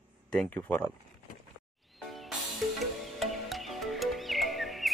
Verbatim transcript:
Thank you for all.